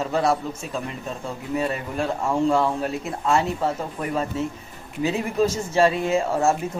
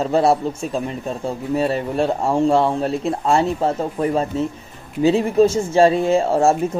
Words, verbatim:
हर बार आप लोग से कमेंट करता हूँ कि मैं रेगुलर आऊँगा आऊँगा लेकिन आ नहीं पाता हूँ। कोई बात नहीं, मेरी भी कोशिश जारी है और आप भी